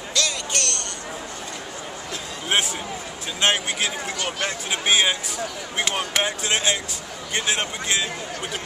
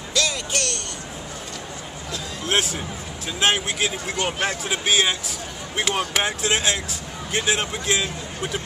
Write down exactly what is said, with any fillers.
Barricade. Listen, tonight we getting we going back to the B X. We going back to the X, getting it up again with the